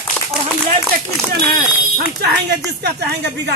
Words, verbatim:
और हम lab technician हैं, हम चाहेंगे जिसका चाहेंगे बिगाड़